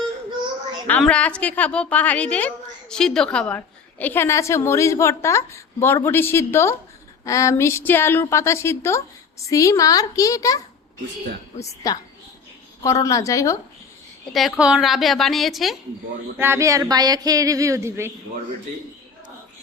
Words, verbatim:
আমরা আজকে খাবো পাহাড়িদের সিদ্ধ খাবার। এখানে আছে মরিচ ভর্তা, বরবটি সিদ্ধ, মিষ্টি আলুর পাতা সিদ্ধ, সিম আর কি এটা উস্তা উস্তা করলা, যাই হোক এটা এখন রাবিয়া বানিয়েছে। রাবিয়ার বাইয়া খেয়ে রিভিউ দিবে।